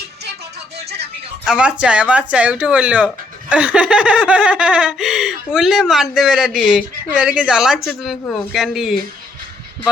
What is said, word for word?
আবার চাই আবার চাই উঠে বললো উঠলে মার দেবে রেডি এদিকে জ্বালাচ্ছে তুমি খুব ক্যান্ডি